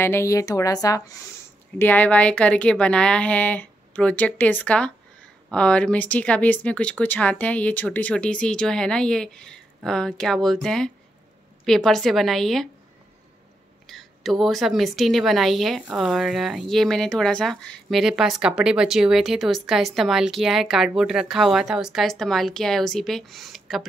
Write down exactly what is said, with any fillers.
मैंने ये थोड़ा सा डी आई वाई करके बनाया है प्रोजेक्ट इसका, और मिस्टी का भी इसमें कुछ कुछ हाथ है। ये छोटी छोटी सी जो है ना, ये आ, क्या बोलते हैं, पेपर से बनाई है, तो वो सब मिस्टी ने बनाई है। और ये मैंने थोड़ा सा, मेरे पास कपड़े बचे हुए थे तो उसका इस्तेमाल किया है, कार्डबोर्ड रखा हुआ था उसका इस्तेमाल किया है, उसी पे कपड़े